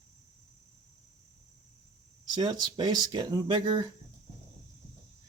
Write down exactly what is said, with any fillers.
See that space getting bigger?